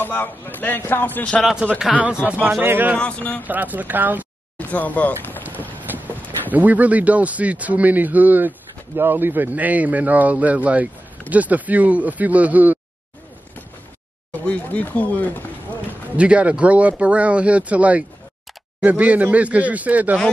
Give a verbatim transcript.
Land Council. Shout out to the Counts. That's my nigga. Shout out to the Counts. What you talking about? And we really don't see too many hoods. Y'all leave a name and all that. Like just a few, a few little hoods. We we cool with. You gotta grow up around here to like even be in the midst, because you said the home.